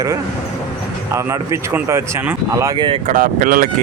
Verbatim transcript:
అలా నడిపించుకుంటూ వచ్చాను. అలాగే ఇక్కడ పిల్లలకి